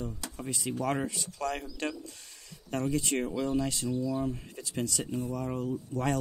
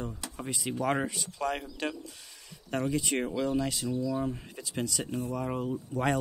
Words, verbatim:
So obviously water supply hooked up. That'll get your oil nice and warm if it's been sitting in the water a while.